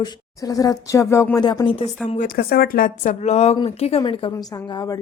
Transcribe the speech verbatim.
चला तर आजच्या ब्लॉगमध्ये आपण इथेच थांबूयात. कसा वाटला आजचा ब्लॉग नक्की कमेंट करून सांगा. आवडला